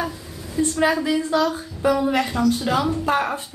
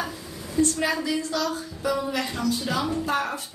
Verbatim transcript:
Het is vandaag dinsdag. Ik ben onderweg naar Amsterdam. Een paar afspraken.